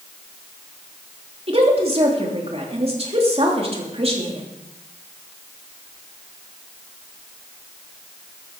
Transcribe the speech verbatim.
He doesn't deserve your regret and is too selfish to appreciate it.